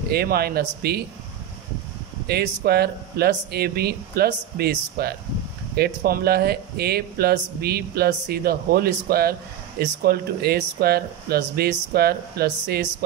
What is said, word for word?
A minus B A square plus A B plus B square. Eighth formula है ए plus B plus see the whole square equal to A square plus B square plus C square